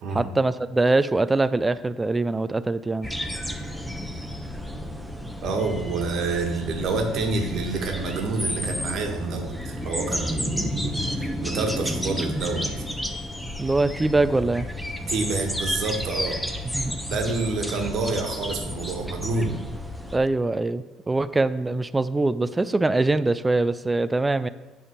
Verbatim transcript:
حتى ما صدقهاش وقتلها في الاخر تقريبا، او اتقتلت يعني. اه، واللي هو التاني اللي كان مجنون اللي كان معاهم دوت، اللي هو كان مطرطش في الراجل دوت. اللي هو تي باج ولا ايه؟ تي باج بالظبط، اه. ده اللي كان ضايع خالص في الموضوع، مجنون. ايوه ايوه، هو كان مش مظبوط، بس تحسه كان اجندة شوية، بس تمام يعني.